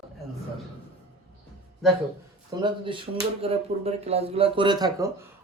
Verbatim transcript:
Answer. দেখো তোমরা যদি সুন্দর করে পূর্বের ক্লাসগুলো করে থাকো